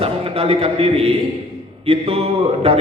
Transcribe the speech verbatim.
mengendalikan diri itu dari